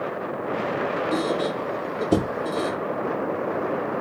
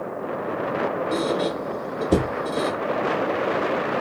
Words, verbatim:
(no speech)